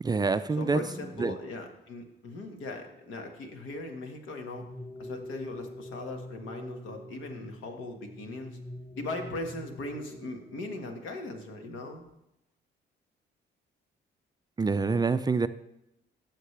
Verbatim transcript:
Yeah, I think So, for that's the example, yeah, in mhm, yeah, now he- here in Mexico, you know, as I tell you, Las Posadas remind us that even in humble beginnings, divine presence brings m- meaning and guidance, right? You know, yeah, and I think that